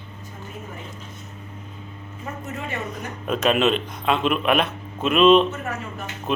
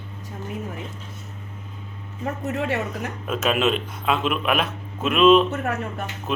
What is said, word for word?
ചമ്മി എന്ന് പറയും. നമ്മൾ കുരുവോടെ കൊടുക്കുന്നത്? കണ്ണൂർ. ആ കുരു അല്ല കുരു കുരു കളഞ്ഞു കൊടുക്കാം.